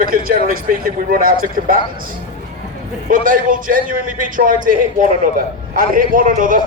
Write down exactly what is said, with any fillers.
because generally speaking we run out of combatants. But they will genuinely be trying to hit one another and hit one another